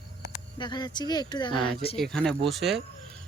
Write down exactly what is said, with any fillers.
দেখা যাচ্ছে কি একটু দেখা যাচ্ছে এখানে বসে